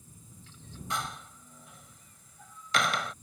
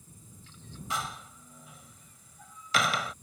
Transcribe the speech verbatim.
(no speech)